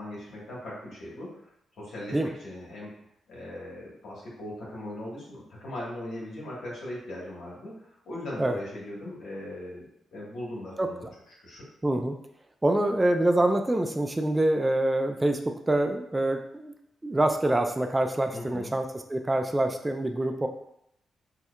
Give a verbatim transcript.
geçmekten farklı bir şey bu. Değil Sosyalleşmek mi? için hem, eee, basketbol takım oyunu olduğu için takım hâlinde oynayabileceğim arkadaşlara ihtiyacım vardı. O yüzden oraya Evet. şey diyordum, eee, ve buldum da Çok sonunda güzel. çok şükür. Hı hı. Onu, eee, biraz anlatır mısın? Şimdi, eee, Facebook'ta, eee, rastgele aslında Hı karşılaştığın ve hı. şans eseri karşılaştığın bir grup o